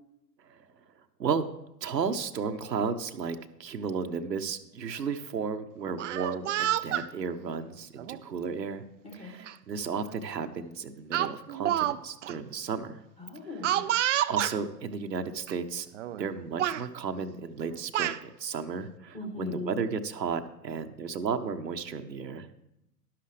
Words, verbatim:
Well, tall storm clouds like cumulonimbus usually form where warm and damp air runs into Oh, cooler air. okay. This often happens in the middle of continents during the summer. Oh. Also, in the United States, they're Oh. much more common in late spring and summer when the Mhm. weather gets hot and there's a lot more moisture in the air.